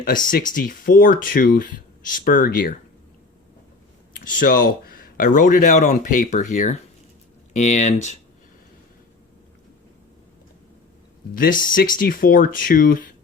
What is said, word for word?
a sixty-four tooth spur gear. So I wrote it out on paper here, and this sixty-four tooth